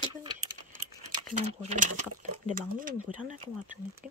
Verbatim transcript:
그냥 버리기 아깝다. 근데 막 넣으면 고장날 것 같은 느낌?